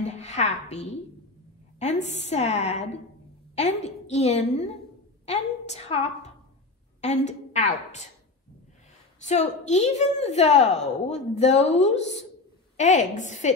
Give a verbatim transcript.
happy and sad and in and top and out. So even though those eggs fit